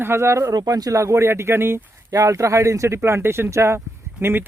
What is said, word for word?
हजार रोपांची लागवड या ठिकाणी या अल्ट्रा हाय डेन्सिटी प्लांटेशनच्या निमित्त